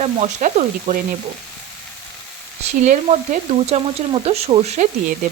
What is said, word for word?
একটা মশলা তৈরি করে নেব। শিলের মধ্যে দু চামচের মতো সর্ষে দিয়ে দেব।